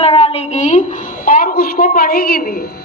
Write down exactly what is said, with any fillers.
लगा लेगी और उसको पढ़ेगी भी।